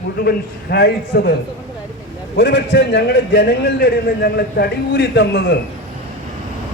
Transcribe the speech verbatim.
മുഴുവൻ കാഴ്ചത് ഒരുപക്ഷെ ഞങ്ങളുടെ ജനങ്ങളുടെ ഇടയിൽ നിന്ന് ഞങ്ങളെ തടിയൂരി തന്നത്